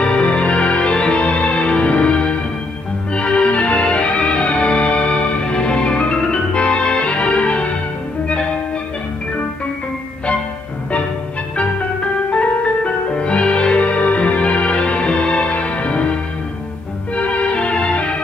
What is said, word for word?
(no speech)